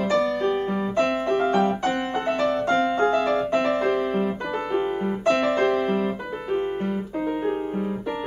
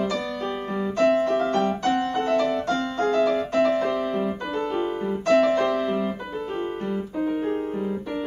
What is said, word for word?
(no speech)